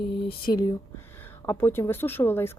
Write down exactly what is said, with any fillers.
сіллю, а потім висушувала і